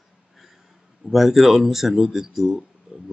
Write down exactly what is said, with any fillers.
وبعد كده أقول له مثلًا load into